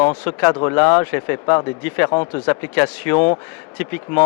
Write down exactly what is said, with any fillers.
Dans ce cadre-là, j'ai fait part des différentes applications, typiquement